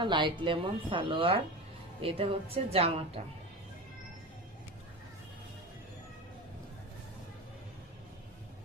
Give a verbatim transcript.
Light lemon salwar, এটা হচ্ছে জামাটা।